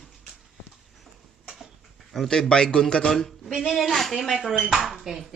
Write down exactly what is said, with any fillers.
Ano to, bygone ka, tol? Binili natin, microwave packet.